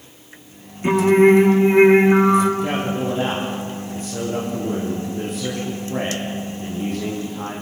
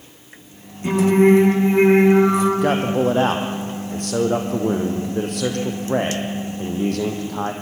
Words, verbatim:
Got to pull it out and sew it up the wound with a bit of surgical thread and using high